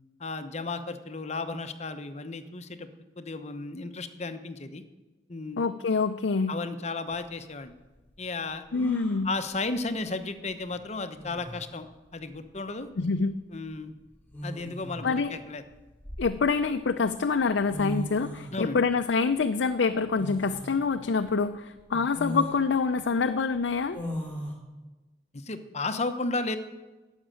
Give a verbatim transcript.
ఆహ్, జమా ఖర్చులు, లాభ నష్టాలు ఇవన్నీ చూసేటప్పటికి కొద్దిగా హ్మ్, ఇంట్రెస్ట్‌గా అనిపించేది. హ్మ్. ఓకే. ఓకే. అవన్నీ చాలా బాగా చేసేవాడిని. ఇగ హ్మ్. ఆ సైన్స్ అనే సబ్జెక్ట్ అయితే మాత్రం అది చాలా కష్టం. అది గుర్తుండదు. హ్మ్. అది ఎందుకో మన మరి బుర్రకెక్కలేదు. ఎప్పుడైనా ఇప్పుడు కష్టమన్నారు కదా సైన్స్. అవును. ఎప్పుడైనా సైన్స్ ఎగ్జామ్ పేపర్ కొంచెం కష్టంగా వచ్చినప్పుడు పాస్ అవ్వకుండా ఉన్న సందర్భాలున్నాయా? నిజం పాస్ అవ్వకుండా లేదు.